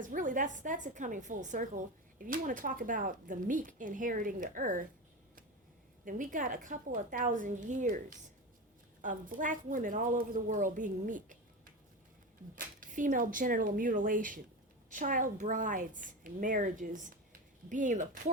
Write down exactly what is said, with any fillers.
Really, that's that's it coming full circle. If you want to talk about the meek inheriting the earth, then we got a couple of thousand years of black women all over the world being meek. Female genital mutilation, child brides and marriages being the